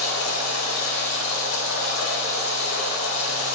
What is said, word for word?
(no speech)